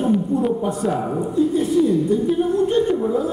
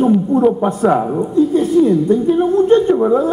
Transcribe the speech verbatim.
un puro pasado y que sienten que los muchachos verdaderamente